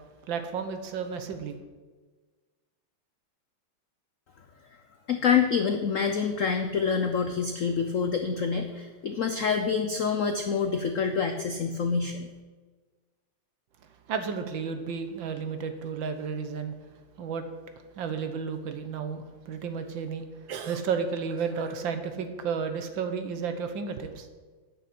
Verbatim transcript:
platform it's uh, massively. I can't even imagine trying to learn about history before the internet. It must have been so much more difficult to access information. Absolutely, you'd be uh, limited to libraries and what available locally. Now, pretty much any historical event or scientific uh, discovery is at your fingertips.